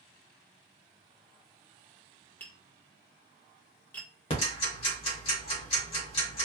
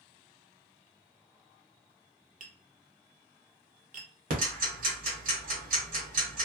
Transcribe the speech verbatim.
(no speech)